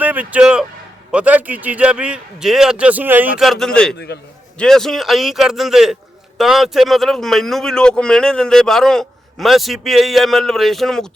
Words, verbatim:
ਦੇ ਵਿੱਚ ਪਤਾ ਕੀ ਚੀਜ਼ ਹੈ ਵੀ ਜੇ ਅੱਜ ਅਸੀਂ ਐਂ ਕਰ ਦਿੰਦੇ ਜੇ ਅਸੀਂ ਐਂ ਕਰ ਦਿੰਦੇ ਤਾਂ ਇੱਥੇ ਮਤਲਬ ਮੈਨੂੰ ਵੀ ਲੋਕ ਮਿਹਣੇ ਦਿੰਦੇ ਬਾਹਰੋਂ। मैं C P I am L liberation मुक्त